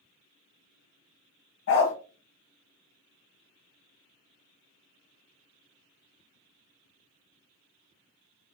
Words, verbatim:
(no speech)